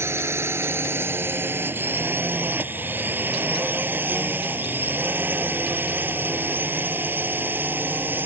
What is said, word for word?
(no speech)